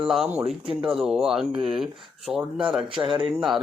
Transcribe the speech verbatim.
எல்லாம் ஒழிக்கின்றதோ அங்கு சொர்ண ரட்சகரின்